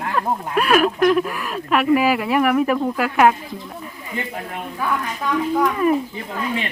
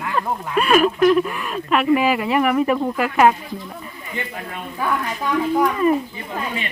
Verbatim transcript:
คักแน่ก็ยังว่ามีแต่ผู้คักๆนี่ล่ะเก็บอันเราก็หายต้องให้ก่อนเก็บอันนี้